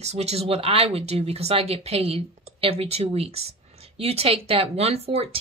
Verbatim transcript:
which is what I would do because I get paid every two weeks. You take that one fourteen